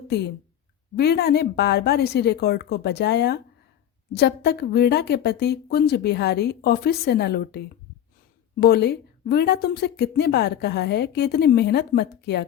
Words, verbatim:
तीन। वीणा ने बार बार इसी रिकॉर्ड को बजाया जब तक वीणा के पति कुंज बिहारी ऑफिस से न लौटे। बोले, वीणा तुमसे कितनी बार कहा है कि इतनी मेहनत मत किया